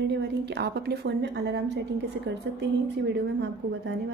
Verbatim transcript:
बताने वाली हूँ कि आप अपने फ़ोन में अलार्म सेटिंग कैसे कर सकते हैं। इसी वीडियो में हम आपको बताने वाले